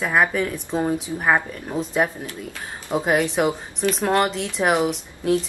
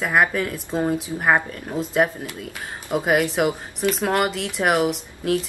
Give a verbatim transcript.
to happen, it's going to happen, most definitely. Okay, so some small details need